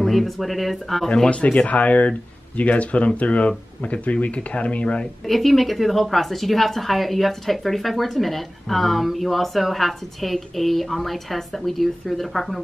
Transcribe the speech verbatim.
I believe is what it is. Um, and once they get hired, you guys put them through a like a three-week academy, right? If you make it through the whole process, you do have to hire. You have to type thirty-five words a minute. Mm-hmm. um, you also have to take a online test that we do through the Department of